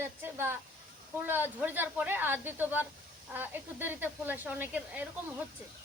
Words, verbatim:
যাচ্ছে বা ফুল ঝরে যাওয়ার পরে আর দ্বিতীয়বার একটু দেরিতে ফুল আসে, অনেকের এরকম হচ্ছে।